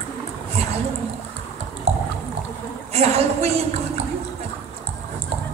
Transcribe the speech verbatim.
È Halloween! È Halloween!